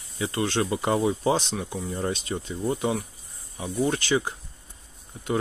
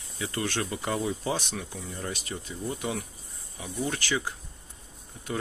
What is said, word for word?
Это уже боковой пасынок у меня растет. И вот он, огурчик, который